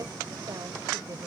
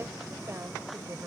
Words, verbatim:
down to the